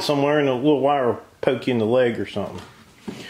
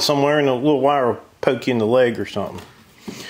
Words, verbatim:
somewhere and a little wire will poke you in the leg or something.